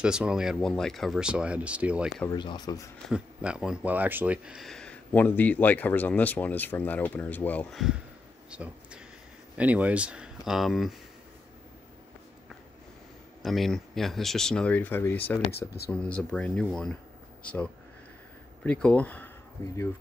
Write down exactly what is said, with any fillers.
This one only had one light cover, so I had to steal light covers off of that one. Well, actually, one of the light covers on this one is from that opener as well. So, anyways, um, I mean, yeah, it's just another eighty-five eighty-seven, except this one is a brand new one. So, pretty cool. We do